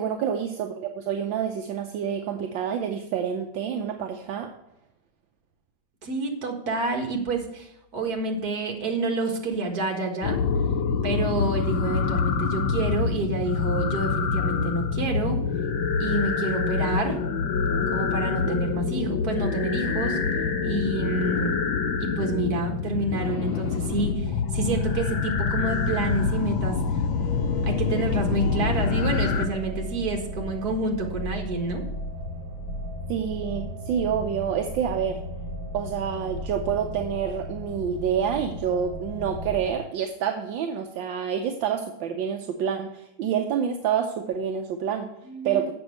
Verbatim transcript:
bueno que lo hizo, porque pues oye, una decisión así de complicada y de diferente en una pareja. Sí, total. Y pues obviamente él no los quería ya, ya, ya, pero él dijo eventualmente yo quiero y ella dijo yo definitivamente no quiero y me quiero operar como para no tener más hijos, pues no tener hijos y, y pues mira, terminaron. Entonces sí, sí siento que ese tipo como de planes y metas hay que tenerlas muy claras y bueno, especialmente si es como en conjunto con alguien, ¿no? Sí, sí, obvio. Es que, a ver, o sea, yo puedo tener mi idea y yo no querer y está bien, o sea, ella estaba súper bien en su plan y él también estaba súper bien en su plan, pero